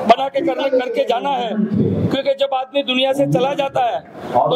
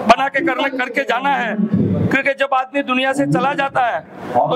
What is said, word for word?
बना के करने करके जाना है, क्योंकि जब आदमी दुनिया से चला जाता है तो